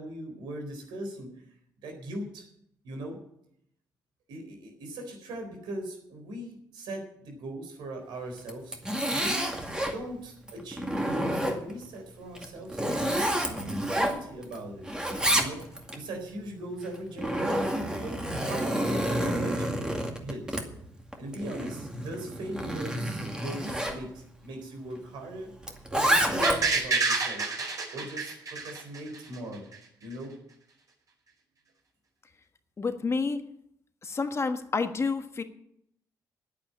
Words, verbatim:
we were discussing, that guilt, you know, it, it, it's such a trap because we set the goals for our- ourselves, we don't achieve the goals that we set for ourselves, and we feel guilty about it. You know, we set huge goals every January. And be honest, does failing those goals makes, makes you work harder, or just feel less about yourself, or just procrastinate more, you know? With me, sometimes I do feel